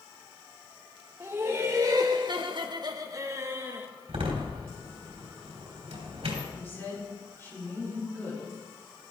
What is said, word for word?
He said she knew him good,